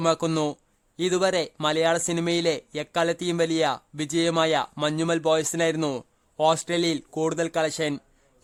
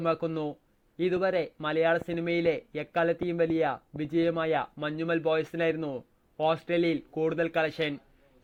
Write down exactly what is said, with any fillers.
ക്കുന്നു. ഇതുവരെ മലയാള സിനിമയിലെ എക്കാലത്തെയും വലിയ വിജയമായ മഞ്ഞുമൽ ബോയ്സിനായിരുന്നു ഓസ്ട്രേലിയയിൽ കൂടുതൽ കളക്ഷൻ.